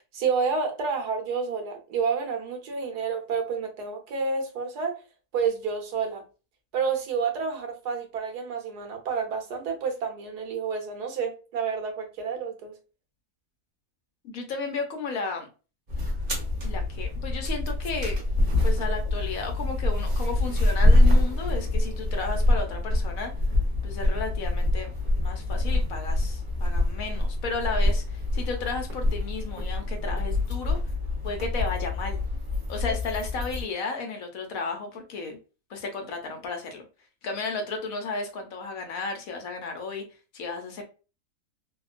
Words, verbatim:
Si voy a trabajar yo sola y voy a ganar mucho dinero, pero pues me tengo que esforzar, pues yo sola. Pero si voy a trabajar fácil para alguien más y me van a pagar bastante, pues también elijo esa. No sé, la verdad, cualquiera de los dos. Yo también veo como la, la que, pues yo siento que, pues a la actualidad, o como que uno, cómo funciona el mundo, es que si tú trabajas para otra persona, pues es relativamente más fácil y pagas, pagas menos. Pero a la vez, si tú trabajas por ti mismo y aunque trabajes duro, puede que te vaya mal. O sea, está la estabilidad en el otro trabajo porque pues te contrataron para hacerlo. En cambio, en el otro tú no sabes cuánto vas a ganar, si vas a ganar hoy, si vas a hacer